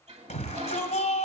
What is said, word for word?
(no speech)